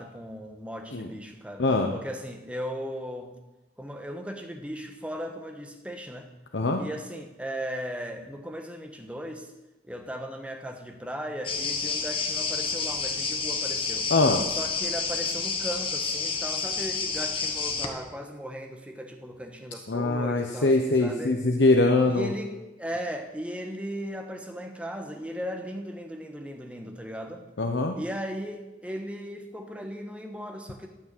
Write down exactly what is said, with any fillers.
com morte de bicho, cara. Ah. Porque assim, eu... Como eu nunca tive bicho fora, como eu disse, peixe, né? Uhum. E assim, é, no começo de dois mil e vinte e dois, eu tava na minha casa de praia e vi um gatinho apareceu lá, um gatinho de rua apareceu. Uhum. Só que ele apareceu no canto, assim, tava, sabe aquele gatinho tá quase morrendo, fica tipo no cantinho da rua. Ah, sei, sei, se esgueirando. E ele, é, e ele apareceu lá em casa e ele era lindo, lindo, lindo, lindo, lindo, tá ligado? Uhum. E aí ele ficou por ali e não ia embora, só que